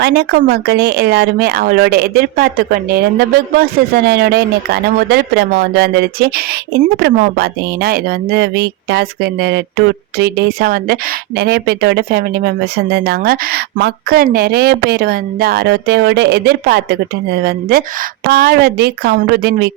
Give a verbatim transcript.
வணக்கம் மக்களே, எல்லாருமே அவளோட எதிர்பார்த்து கொண்டிருந்த பிக் பாஸ் சீசன் என்னோட இன்னைக்கான முதல் ப்ரமோ வந்து வந்துடுச்சு. இந்த ப்ரமோவை பார்த்தீங்கன்னா இது வந்து வீக் டாஸ்க். இந்த டூ த்ரீ டேஸாக வந்து நிறைய பேர்த்தோட ஃபேமிலி மெம்பர்ஸ் வந்திருந்தாங்க. மக்கள் நிறைய பேர் வந்து ஆரோத்தையோட எதிர்பார்த்துக்கிட்டு இருந்தது வந்து பார்வதி கம்ருதீன் வீக்